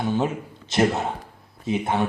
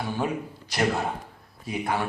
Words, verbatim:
하는 걸 제거하라. 이 단어